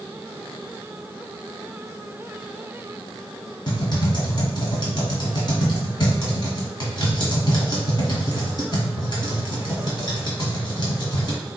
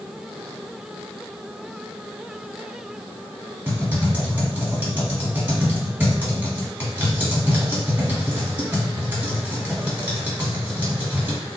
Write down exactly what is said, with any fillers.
(no speech)